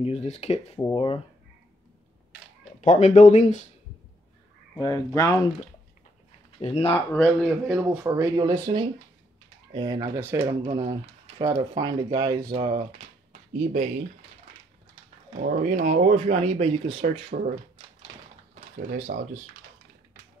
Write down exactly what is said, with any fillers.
Use this kit for apartment buildings where ground is not readily available for radio listening. And like I said, I'm gonna try to find the guy's uh, eBay, or you know, or if you're on eBay, you can search for for this. I'll just